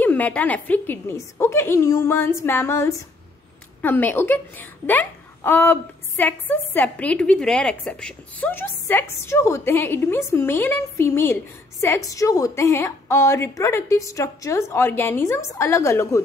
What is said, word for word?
metanephric kidneys, okay, in humans, mammals, हमें, okay. Then sexes separate with rare exceptions. So जो sex जो होते हैं, it means male and female sex जो होते हैं, reproductive structures, organisms अलग अलग होते हैं.